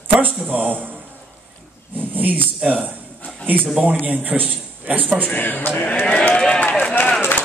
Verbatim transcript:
First of all, he's uh, he's a born-again Christian. That's first of all.